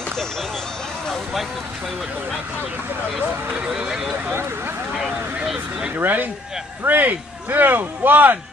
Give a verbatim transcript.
You ready? Yeah. Three, two, one.